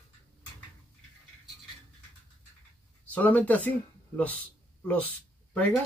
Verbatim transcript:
Solamente así los, los pegas.